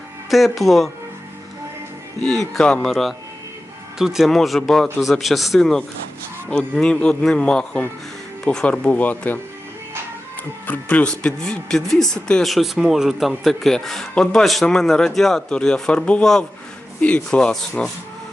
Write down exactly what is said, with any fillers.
тепло і камера. Тут я можу багато запчастинок одним, одним махом пофарбувати. Плюс підвісити я щось можу, там таке. От бачите, у мене радіатор я фарбував і класно.